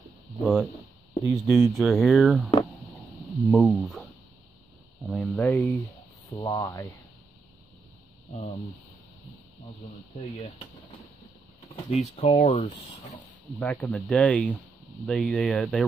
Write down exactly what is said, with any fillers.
But these dudes right here move. I mean, they fly. Um, I was going to tell you, these cars back in the day, they they uh, they